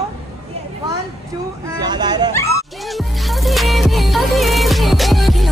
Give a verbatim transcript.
One, two, and